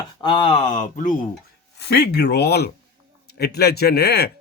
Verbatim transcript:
આ પેલું fig role એટલે છે ને